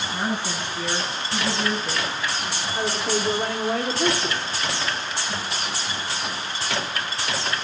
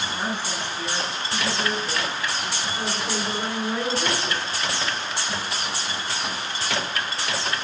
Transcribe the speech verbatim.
Nonsense, dear. You deserved it. I was afraid you were running away with this.